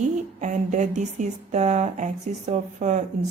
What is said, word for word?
and uh, this is the axis of uh,